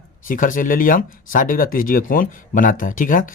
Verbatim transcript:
शिखर से ले लिया हम साठ डिग्री तीस डिग्री कोण बनाता है, ठीक है।